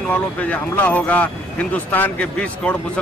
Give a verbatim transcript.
वालों पे हमला होगा, हिंदुस्तान के बीस करोड़